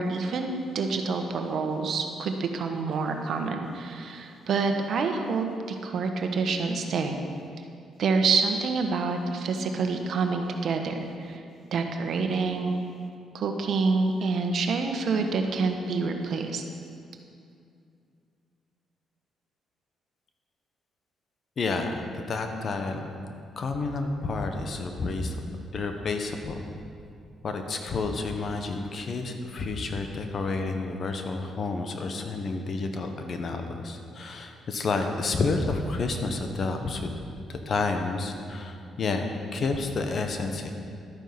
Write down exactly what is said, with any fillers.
Even digital paroles could become more common. But I hope the core traditions stay. There's something about physically coming together, decorating, cooking, and sharing food that can't be replaced. Yeah, the tactile communal part is irreplaceable. irreplaceable. But it's cool to imagine kids in the future decorating virtual homes or sending digital aguinaldos. It's like the spirit of Christmas adapts with the times, yet keeps the essence